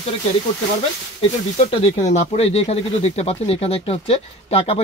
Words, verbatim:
করে ক্যারি করতে পারবেন। এটার ভিতরটা দেখে না পরে এই যে এখানে কিন্তু দেখতে পাচ্ছেন এখানে একটা হচ্ছে টাকা